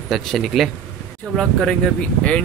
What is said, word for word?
अच्छे निकले। ब्लॉग करेंगे अभी एंड।